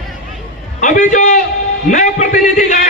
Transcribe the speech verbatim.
अभी जो नए प्रतिनिधि गए